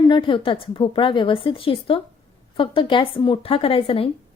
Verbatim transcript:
न ठेवताच भोपळा व्यवस्थित शिजतो. फक्त गॅस मोठा करायचा नाही,